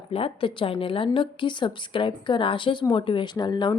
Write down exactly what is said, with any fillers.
आपल्या तर चॅनलला नक्की सबस्क्राईब करा. असेच मोटिवेशनल नव